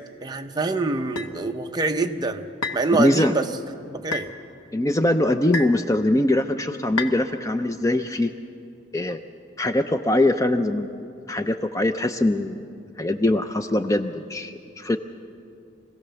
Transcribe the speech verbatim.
يعني فاهم، واقعي جدا مع انه قديم الميزه بس واقعي. الميزه بقى انه قديم ومستخدمين جرافيك، شفت عاملين جرافيك عامل ازاي فيه آه، حاجات واقعيه فعلا، زي ما بنقول، حاجات واقعيه تحس ان الحاجات دي حاصله بجد، مش مش فيلم.